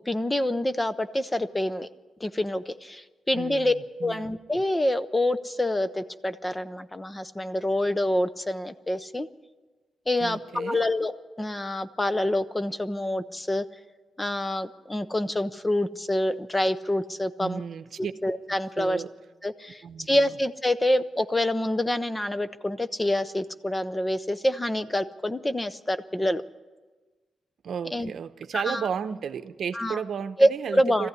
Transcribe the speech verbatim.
పిండి ఉంది కాబట్టి సరిపోయింది టిఫిన్‌లోకి. పిండి హ్మ్. లేదు హ్మ్. అంటే ఓట్స్ తెచ్చి పెడతారనమాట మా హస్బెండ్. రోల్డ్ ఓట్స్ అని జెప్పేసి. ఇగ ఓకే. పాలల్లో ఆహ్, పాలల్లో కొంచెం ఓట్స్ ఆహ్, హ్మ్, కొంచెం ఫ్రూట్స్, డ్రై ఫ్రూట్స్, హ్మ్. Pumpkin chia seeds, seeds. Sunflower seeds, chia అవునవును. సీడ్స్ అయితే ఒకవేళ ముందుగానే నానబెట్టుకుంటే చియా సీడ్స్ కూడా అందులో వేసేసి హనీ కలుపుకొని తినేస్తారు పిల్లలు. ఏ ఓకే. ఓకే. చాలా ఆ! బావుంటది. టేస్ట్ ఆ! కూడా బావుంటది. టేస్ట్ కూడా హెల్త్ కూడా బావుంటుంది.